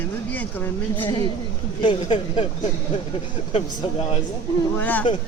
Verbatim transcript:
Elle veut bien quand même, même si... Vous avez raison. Voilà.